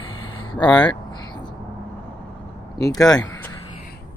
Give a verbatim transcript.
Right. Okay.